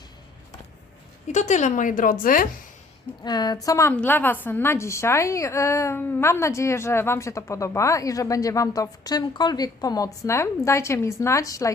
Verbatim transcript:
I to tyle, moi drodzy, co mam dla Was na dzisiaj. Mam nadzieję, że Wam się to podoba i że będzie Wam to w czymkolwiek pomocne. Dajcie mi znać,